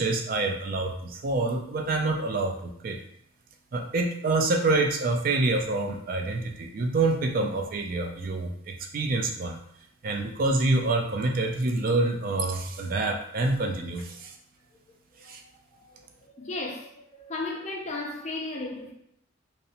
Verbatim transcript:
says I am allowed to fall, but I'm not allowed to quit. Uh, it uh, separates uh, failure from identity. You don't become a failure, you experience one. And because you are committed, you learn, uh, adapt, and continue. Yes, commitment turns failure into